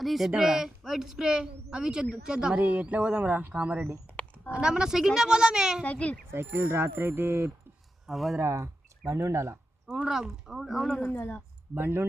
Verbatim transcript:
అది spray white spray అవి చేద్దాం మరి ఎట్లా పోదాం రా కామారెడ్డి అన్న మన సైకిల్ మీద పోదామే సైకిల్ సైకిల్ రాత్రి అయితే అవ్వదురా బండి ఉండాలా అవునురా అవును ఉండాలా బండి